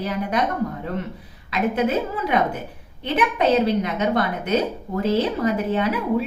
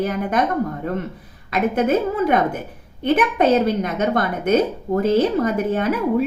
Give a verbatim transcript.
சரியானதாக மாறும். அடுத்தது மூன்றாவது, இடப்பெயர்வின் நகர்வானது ஒரே மாதிரியான உள்